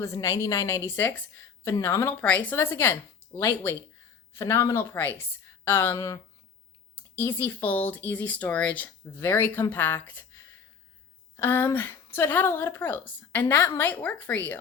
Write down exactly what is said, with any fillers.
was ninety-nine ninety-six. Phenomenal price. So that's, again, lightweight, phenomenal price. Um, easy fold, easy storage, very compact. Um, so it had a lot of pros, and that might work for you.